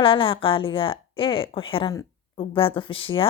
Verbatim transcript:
walaalaha qaaliga ee ku xiran Ugbaad Official.